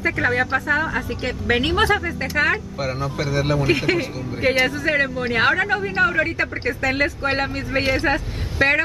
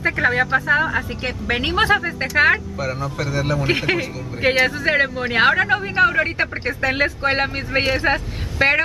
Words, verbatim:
que le había pasado, así que venimos a festejar para no perder la bonita que, costumbre que ya es su ceremonia. Ahora no vino Aurorita porque está en la escuela, mis bellezas, pero